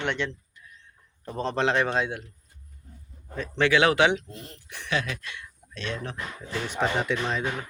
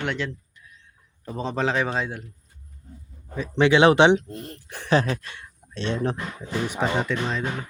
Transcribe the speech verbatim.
Wala dyan. Tabungan pa lang kayo mga idol. May, may galaw tal? Ayan o. Ito yung spot natin mga idol.